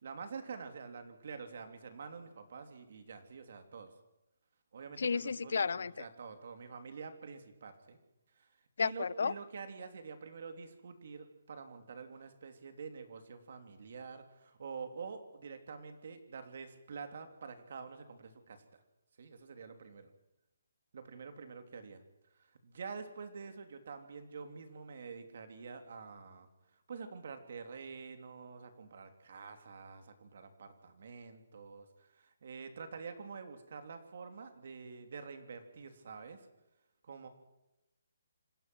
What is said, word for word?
La más cercana, o sea, la nuclear, o sea, mis hermanos, mis papás y, y ya, sí, o sea, todos. Obviamente, Sí, pues sí, los sí, hijos, no, o claramente. sea, todo, todo, mi familia principal, ¿sí? ¿De Y lo, y acuerdo? lo que haría sería primero discutir para montar alguna especie de negocio familiar o, o directamente darles plata para que cada uno se compre su casita, ¿sí? Eso sería lo primero. Lo primero, primero que haría. Ya después de eso, yo también, yo mismo me dedicaría a, pues a comprar terrenos, a comprar casas, a comprar apartamentos. Eh, trataría como de buscar la forma de, de reinvertir, ¿sabes? Como